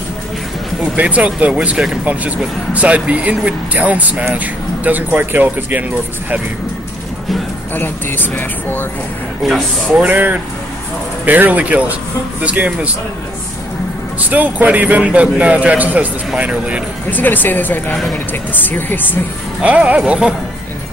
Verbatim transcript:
Ooh, baits out the whiz kick and punches with side B into a down smash. Doesn't quite kill because Ganondorf is heavy. I don't D-smash forward. Ooh, forward air barely kills. This game is still quite even, but no, Jackson has this minor lead. I'm just going to say this right now, I'm going to take this seriously. Ah, I will.